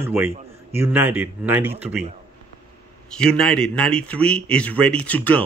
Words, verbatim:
Way, United ninety-three. United ninety-three is ready to go.